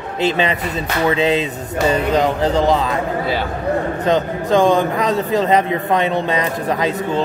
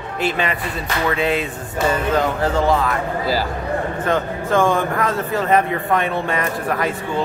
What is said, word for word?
Eight matches in four days is, is, a, is a lot. Yeah. So, so um, how does it feel to have your final match as a high school?